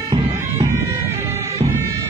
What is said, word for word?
(no speech)